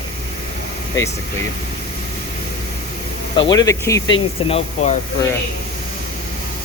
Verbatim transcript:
basically. But what are the key things to know for for?